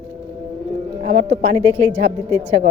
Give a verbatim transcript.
আমার তো পানি দেখলেই ঝাঁপ দিতে ইচ্ছা করে।